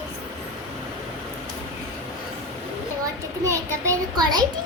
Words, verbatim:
makeup ചെയ്ത് കൊളായിട്ട്